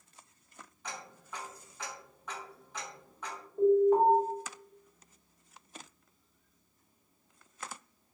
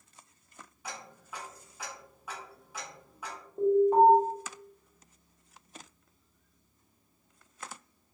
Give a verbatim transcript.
(no speech)